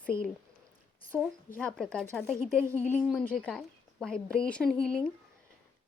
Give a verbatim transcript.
Sale. So ह्या प्रकारच्या आता इथे हिलिंग म्हणजे काय, व्हायब्रेशन हिलिंग